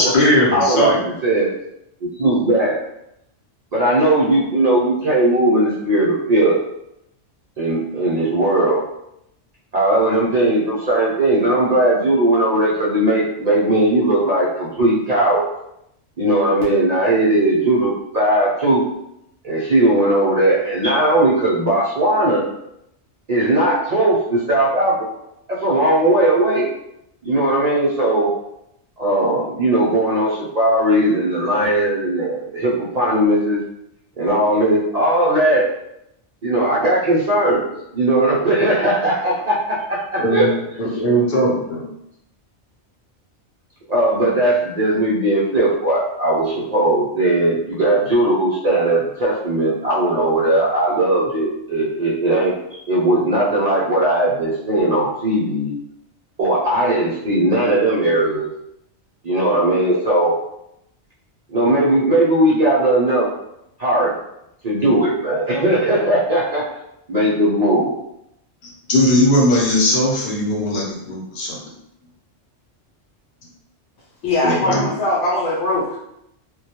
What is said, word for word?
I said the truth back. But I know you, you know, you can't move in the spirit of fear in, in this world. However, them things, those same things. And I'm glad Judah went over there because it make, make me and you look like complete cowards. You know what I mean? Now here it is, Judah five two, and she went over there. And not only because Botswana is not close to South Africa, that's a long way away. You know what I mean? So, uh, you know, going on safaris and the lions and the hippopotamuses and all this, all that. You know, I got concerns. You know what I'm saying? uh, but that's just me being fearful, I, I would suppose. Then you got Judah who stand as a testament. I went over there. I loved it. It, it, it ain't. It was nothing like what I had been seeing on T V, or I didn't see none of them areas. You know what I mean? So, you know, maybe maybe we got enough heart to do it, man. Make the move. Judah, you went by yourself or you went with like a group or something? Yeah, I went by myself. I went with a group.